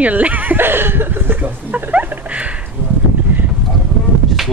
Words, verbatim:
Just